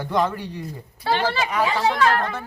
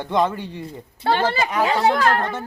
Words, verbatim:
બધું આવડી ગયું છે. આ તમને